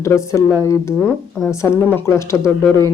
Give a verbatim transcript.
dress ಎಲ್ಲ ಇದು ಸಣ್ಣ ಮಕ್ಕಳು ಅಷ್ಟು ದೊಡ್ಡವರು